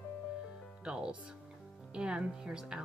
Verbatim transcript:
dolls. And here's Al.